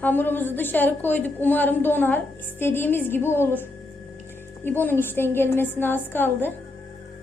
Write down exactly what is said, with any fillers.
Hamurumuzu dışarı koyduk. Umarım donar. İstediğimiz gibi olur. İbo'nun işten gelmesine az kaldı.